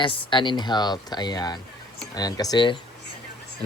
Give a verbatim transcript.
and in health. Ayan. Ayan kasi